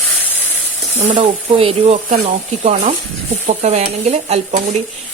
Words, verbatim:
നമ്മുടെ ഉപ്പും എരിവും ഒക്കെ നോക്കിക്കോണം. ഉപ്പൊക്കെ വേണമെങ്കിൽ അല്പം കൂടി